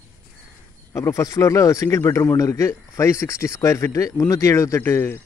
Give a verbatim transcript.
அப்புறம் ஃபஸ்ட் ஃப்ளோரில் single bedroom ஒன்று இருக்குது. ஃபைவ் சிக்ஸ்டி ஸ்கொயர் ஃபீட்டு, முந்நூற்றி எழுபத்தெட்டு